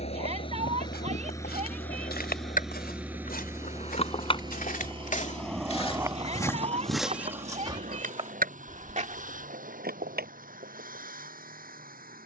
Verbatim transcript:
And that one? Are you kidding me? And that one? Are you kidding me?